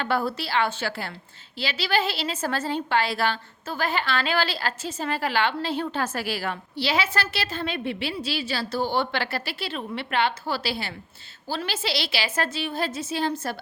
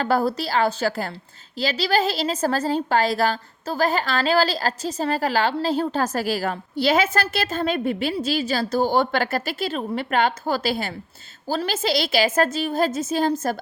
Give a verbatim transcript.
बहुत ही आवश्यक है। यदि वह इन्हें समझ नहीं पाएगा तो वह आने वाले अच्छे समय का लाभ नहीं उठा सकेगा। यह संकेत हमें विभिन्न जीव जंतुओं और प्रकृति के रूप में प्राप्त होते हैं। उनमें से एक ऐसा जीव है जिसे हम सब